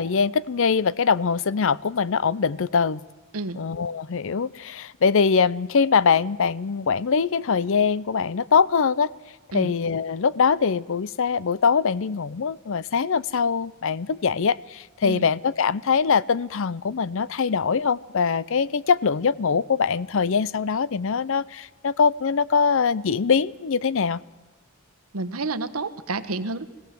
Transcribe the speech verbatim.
Thời gian thích nghi và cái đồng hồ sinh học của mình nó ổn định từ từ. Ừm. Ồ, hiểu. Vậy thì, ừm, khi mà bạn bạn quản lý cái thời gian của bạn nó tốt hơn á, Ừm. thì, ờ, lúc đó thì buổi sáng buổi tối bạn đi ngủ á, và sáng hôm sau bạn thức dậy á, thì Ừm. bạn có cảm thấy là tinh thần của mình nó thay đổi hông? Và cái cái chất lượng giấc ngủ của bạn thời gian sau đó thì nó nó nó có nó có diễn biến như thế nào? Mình thấy là nó tốt và cải thiện hơn rất